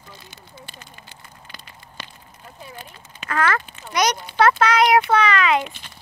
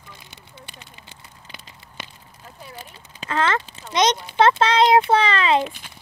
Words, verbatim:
Okay, ready? Uh-huh. Make the fireflies.